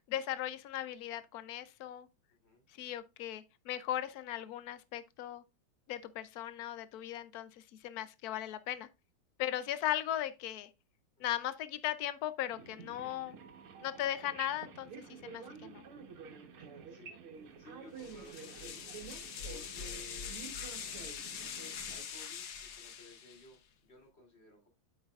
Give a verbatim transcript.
desarrolles una habilidad con eso, Ujú. sí, o que mejores en algún aspecto de tu persona o de tu vida, entonces sí se me hace que vale la pena. Pero si es algo de que nada más te quita tiempo, pero que no no te deja nada, entonces sí se me hace que no. Porque, pues, es algo vicio, como te decía yo, yo no considero